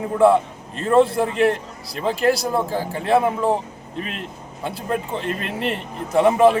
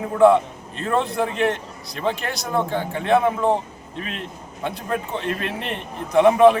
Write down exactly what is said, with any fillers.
కూడా ఈరోజు జరిగే శివకేశవ కళ్యాణంలో ఇవి పంచిపెట్టుకో ఇవన్నీ ఈ తలంబ్రాలు